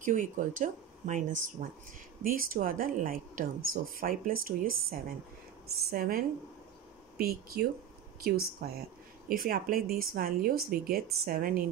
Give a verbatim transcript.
Q equal to minus one. These two are the like terms. So five plus two is seven. seven P Q Q square. If we apply these values, we get seven into